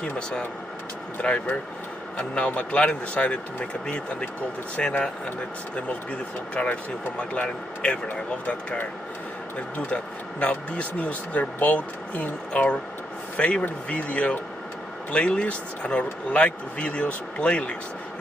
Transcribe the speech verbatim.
him as a driver. And now McLaren decided to make a bid, and they called it Senna, and it's the most beautiful car I've seen from McLaren ever. I love that car. Let's do that. Now these news, they're both in our favorite video playlists and our liked videos playlist.